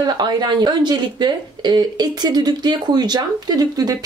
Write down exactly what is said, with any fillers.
ve ayran. Öncelikle eti düdüklüye koyacağım. Düdüklüde